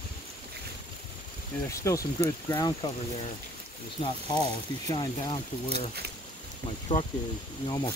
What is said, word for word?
And there's still some good ground cover there. It's not tall. If you shine down to where my truck is, you almost